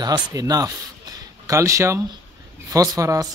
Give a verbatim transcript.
has enough calcium, phosphorus,